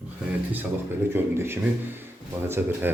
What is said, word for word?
Həyəti sabah belə göründüyü kimi balaca bir həyət.